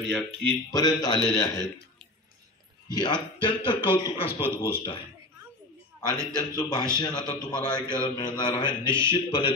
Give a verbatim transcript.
इथपर्यंत आलेले आहेत ही अत्यंत कौतुकास्पद गोष्ट आहे आणि त्यांचं भाषण आता तुम्हाला ऐकायला मिळणार आहे निश्चितपणे।